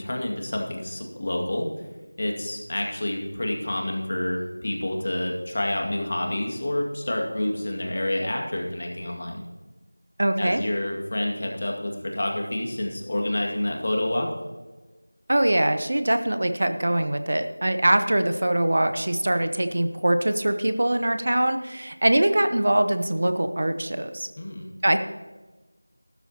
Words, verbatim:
turn into something s- local. It's actually pretty common for people to try out new hobbies or start groups in their area after connecting online. Has Okay. your friend kept up with photography since organizing that photo walk? Oh, yeah, she definitely kept going with it. I, after the photo walk, she started taking portraits for people in our town and even got involved in some local art shows. Hmm. I